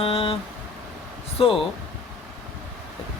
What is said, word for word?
uh, so